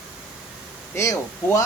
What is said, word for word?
Ew, Hua